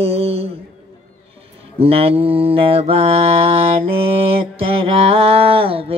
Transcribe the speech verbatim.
ನನ್ನ ಬಾನೆ ತರ